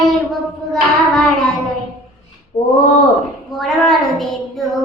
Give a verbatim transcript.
పప్పుగా వాడాలి. ఓ గోడవాడు తెద్దు